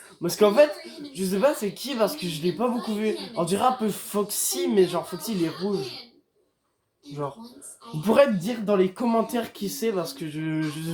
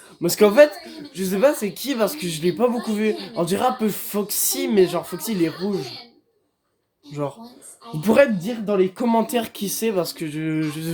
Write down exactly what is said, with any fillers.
Parce qu'en fait, je sais pas c'est qui parce que je l'ai pas beaucoup vu. On dirait un peu Foxy, mais genre Foxy il est rouge. Genre, vous pourrez me dire dans les commentaires qui c'est parce que je, je